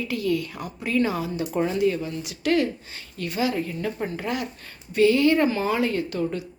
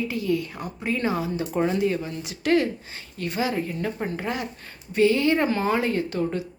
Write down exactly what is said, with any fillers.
கேட்டியே அப்படின்னு அந்த குழந்தைய வந்துட்டு இவர் என்ன பண்ணுறார், வேற மாலையை தொடுத்து